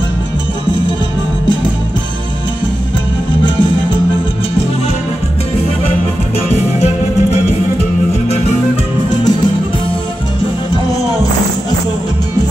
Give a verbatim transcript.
(no speech)